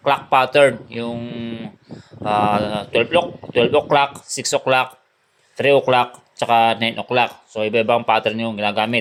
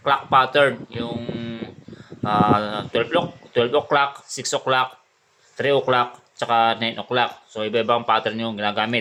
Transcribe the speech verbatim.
clock pattern, yung uh, twelve o'clock, six o'clock, three o'clock, tsaka nine o'clock. So, iba-ibang pattern yung ginagamit.